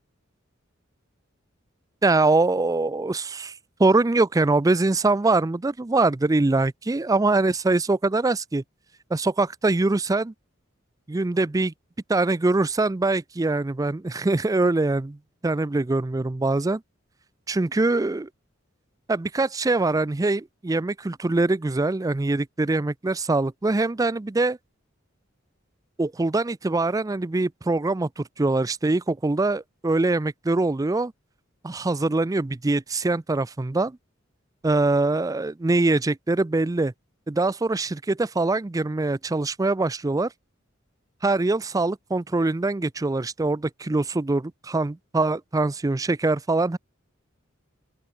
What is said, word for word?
Ya o sorun yok yani, obez insan var mıdır? Vardır illaki, ama hani sayısı o kadar az ki. Ya sokakta yürüsen, günde bir bir tane görürsen belki, yani ben öyle yani bir tane bile görmüyorum bazen. Çünkü ya birkaç şey var hani, hey, yemek kültürleri güzel, hani yedikleri yemekler sağlıklı, hem de hani bir de okuldan itibaren hani bir program oturtuyorlar, işte ilkokulda öğle yemekleri oluyor, hazırlanıyor bir diyetisyen tarafından. Ee, Ne yiyecekleri belli. E Daha sonra şirkete falan girmeye, çalışmaya başlıyorlar. Her yıl sağlık kontrolünden geçiyorlar, işte orada kilosudur, kan, ta- tansiyon, şeker falan.